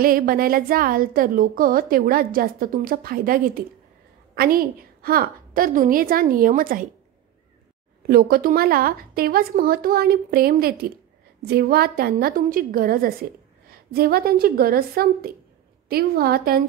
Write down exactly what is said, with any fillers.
बनायला जाल तर लोक तेवढाच जास्त तुमचा फायदा घेतील आणि हा तर दुनियेचा नियमच आहे. लोक तुम्हाला तेव्हाच महत्त्व आणि प्रेम देतील जेव्हा त्यांना तुमची गरज असेल. जेव्हा त्यांची गरज संपते तेव्हा त्यांच्या